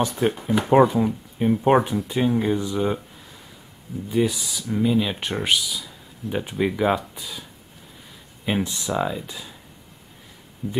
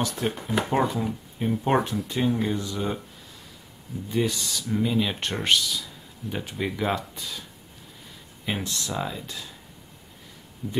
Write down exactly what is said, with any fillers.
Most important important thing is uh, these miniatures that we got inside.